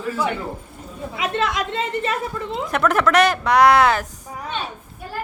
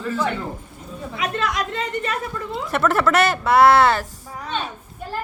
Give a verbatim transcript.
ସେପଟେ ସେପଟେ ବାସ୍।